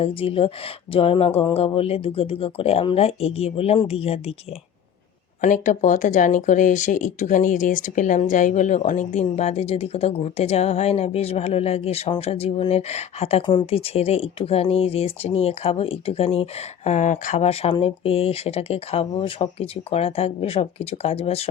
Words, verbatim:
লাগছিল। জয় মা গঙ্গা বলে দুগা দুগা করে আমরা এগিয়ে বললাম দীঘার দিকে। অনেকটা পথ জার্নি করে এসে একটুখানি রেস্ট পেলাম। যাই বলো, অনেক দিন বাদে যদি কোথাও ঘুরতে যাওয়া হয় না, বেশ ভালো লাগে। সংসার জীবনের হাতাখুন্তি ছেড়ে একটুখানি রেস্ট নিয়ে খাবো, একটুখানি খাবার সামনে পেয়ে সেটাকে খাবো, সব কিছু করা থাকবে, সব কিছু কাজবাজ